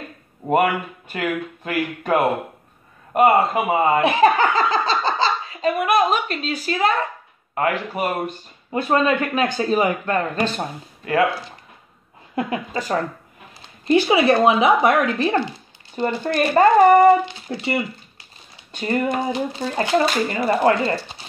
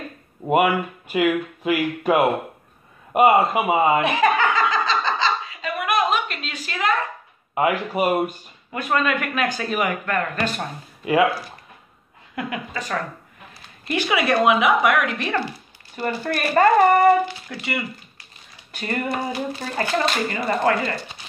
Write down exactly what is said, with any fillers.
One, two, three, go. Oh, come on. And we're not looking. Do you see that? Eyes are closed. Which one did I pick next that you like better? This one. Yep. This one. He's going to get one up. I already beat him. Two out of three ain't bad. Good tune. Two out of three. I can't help it. You know that. Oh, I did it.